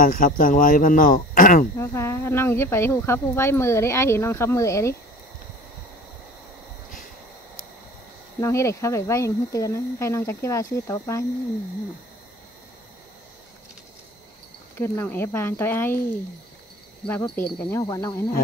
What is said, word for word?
ทางขับทางไว้บ้านนอกพ่อพาน้องจะไปหูขับหูไว้มือได้ไอเห็นน้องขับมือไอ้ดิน้องให้เด็กขับไว้ไว้อย่างที่เตือนนะใครน้องจักที่ว่าชื่อต่อไปขึ้นน้องแอบบานต่อยไอ้บ้าเพื่อเปลี่ยนกันเนี่ยหัวน้องไอ้นั่น